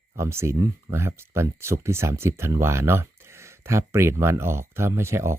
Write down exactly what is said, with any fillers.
ออมสินนะครับวันศุกร์ที่สามสิบธันวาเนาะถ้าเปลี่ยนวันออกถ้าไม่ใช่ออก